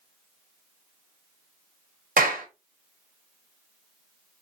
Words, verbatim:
(no speech)